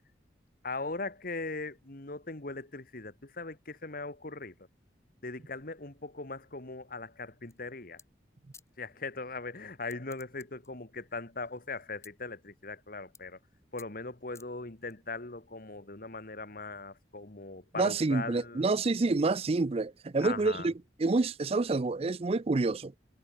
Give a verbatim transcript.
Ahora que no tengo electricidad, ¿tú sabes qué se me ha ocurrido? Dedicarme un poco más como a la carpintería. Ya que tú sabes, ahí no necesito como que tanta, o sea, se necesita electricidad, claro, pero por lo menos puedo intentarlo como de una manera más como para Más usar, simple. No, sí, sí, más simple. Es muy curioso. ajá, yo- Es muy, ¿sabes algo? Es muy curioso.